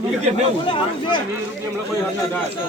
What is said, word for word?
કોઈ